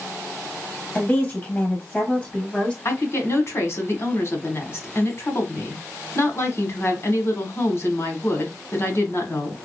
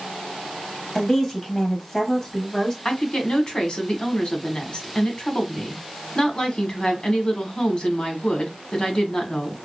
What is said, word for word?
Of these he commanded several to be roasted. I could get no trace of the owners of the nest, and it troubled me, not liking to have any little homes in my wood that I did not know